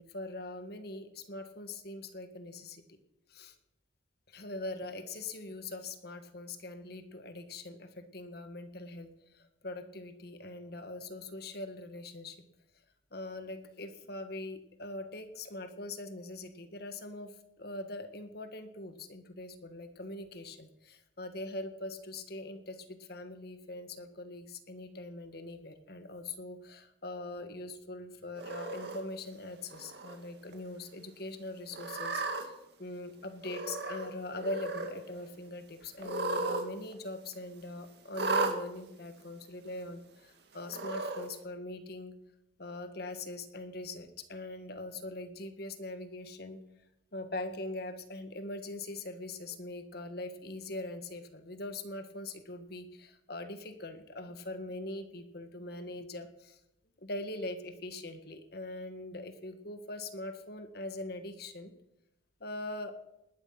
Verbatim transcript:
For uh, many, smartphones seems like a necessity. However, uh, excessive use of smartphones can lead to addiction, affecting uh, mental health, productivity, and uh, also social relationship. Uh, like if uh, we uh, take smartphones as necessity, there are some of uh, the important tools in today's world, like communication. Uh, they help us to stay in touch with family, friends, or colleagues anytime and anywhere, and also uh, useful for uh, information access, uh, like news, educational resources, mm, updates are uh, available at our fingertips, and uh, many jobs and uh, online learning platforms rely on uh, smartphones for meeting, uh, classes, and research, and also like G P S navigation. Uh, banking apps and emergency services make uh, life easier and safer. Without smartphones, it would be uh, difficult uh, for many people to manage uh, daily life efficiently. And if you go for smartphone as an addiction, uh,